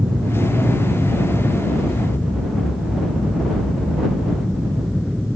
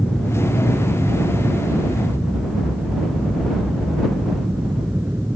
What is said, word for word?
(no speech)